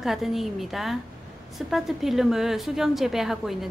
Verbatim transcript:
가드닝입니다. 스파트 필름을 수경 재배하고 있는